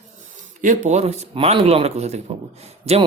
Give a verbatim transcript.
এরপর মানগুলো আমরা কোথা থেকে পাবো, যেমন